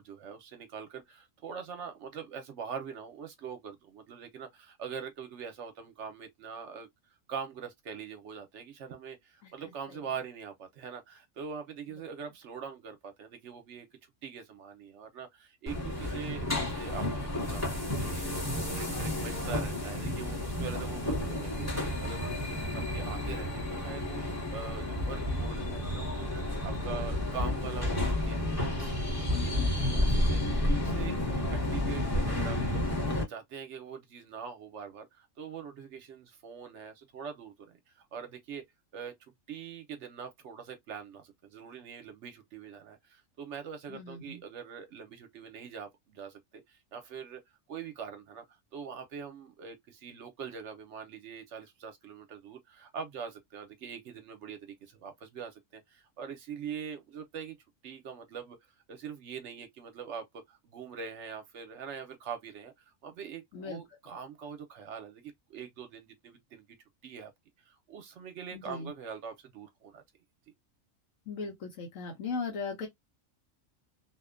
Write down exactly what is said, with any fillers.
जो है उससे निकाल कर थोड़ा-सा ना मतलब ऐसे बाहर भी ना हो, मैं स्लो कर दूँ। मतलब देखिए ना, अगर कभी-कभी ऐसा होता है हम काम में इतना अ, कामग्रस्त कह लीजिए हो जाते हैं कि शायद हमें मतलब काम से सही बात बाहर ही नहीं आ पाते, है ना? तो वहाँ पे देखिए, जैसे अगर आप स्लो डाउन कर पाते हैं, देखिए वो भी एक छुट्टी के समान ही है। और ना एक दो चीज़ें जैसे आपने भी बोला कि बचता रहता है, देखिए वो उसकी वजह से वो अगर नोटिफ़िकेशंस आपके आते रहते हैं तो शायद वो अ, जो वर्क मोड है ना, आपका काम वाला वो इसे एक्टिवेट अगर आप चाहते हैं कि वो चीज़ ना हो बार-बार, तो वो नोटिफ़िकेशंस, फ़ोन है, उससे थोड़ा दूर तो रहें। और देखिए अ, छुट्टी के दिन ना आप छोटा-सा एक प्लान बना सकते हैं, ज़रूरी नहीं है लंबी छुट्टी पे जाना है। तो मैं तो ऐसा हुँ, करता हुँ, हूँ कि हुँ। अगर लंबी छुट्टी पे नहीं जा जा सकते या फिर कोई भी कारण है ना, तो वहाँ पे हम अ, किसी लोकल जगह पे, मान लीजिए चालीस पचास किलोमीटर दूर आप जा सकते हैं और देखिए एक ही दिन में बढ़िया तरीके से वापस भी आ सकते हैं। और इसीलिए मुझे लगता है कि छुट्टी का मतलब सिर्फ़ ये नहीं है कि मतलब आप घूम रहे हैं या फिर है ना, या फिर खा पी रहे हैं। वहाँ पे एक वो बिल्कुल। काम का वो जो ख़्याल है, देखिए एक दो दिन जितने भी दिन की छुट्टी है आपकी, उस समय के लिए जी, काम का ख़्याल तो आपसे दूर होना चाहिए। जी। बिल्कुल सही कहा आपने और अ, कहीं